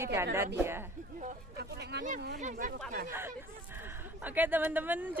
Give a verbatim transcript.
Dandan ya. Oke teman-teman.